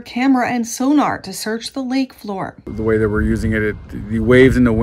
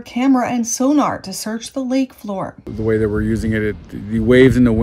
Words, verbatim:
camera and sonar to search the lake floor. The way that we're using it, it the waves in the